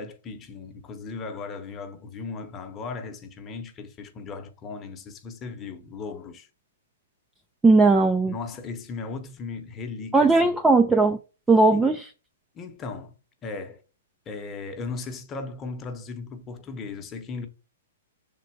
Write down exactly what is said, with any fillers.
Brad Pitt, né? Inclusive, agora eu vi, eu vi um agora, recentemente, que ele fez com o George Clooney, não sei se você viu, Lobos. Não. Nossa, esse filme é outro filme relíquia, Onde eu assim. encontro E- lobos? Então, é, é, eu não sei se tradu como traduziram para o português, eu sei que em